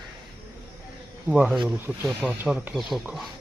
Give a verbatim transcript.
ਵਾਹਿਗੁਰੂ ਸੱਚਾ ਪਾਤਸ਼ਾਹ ਰੱਖਿਓ ਸੌਖਾ।